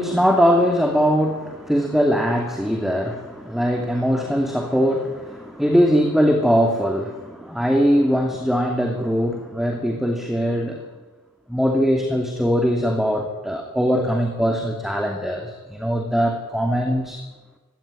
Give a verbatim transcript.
It's not always about physical acts either, like emotional support. It is equally powerful. I once joined a group where people shared motivational stories about uh, overcoming personal challenges. You know, the comments